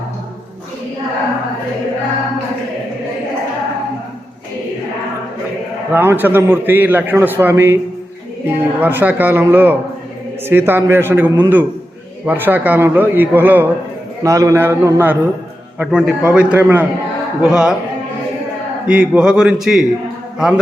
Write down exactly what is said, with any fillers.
రామచంద్రమూర్తి లక్ష్మణస్వామి ఈ వర్షాకాలంలో సీతాన్వేషణకు ముందు వర్షాకాలంలో ఈ గుహలో నాలుగు నెలలు ఉన్నారు. అటువంటి పవిత్రమైన గుహ. ఈ గుహ గురించి ఆంధ్ర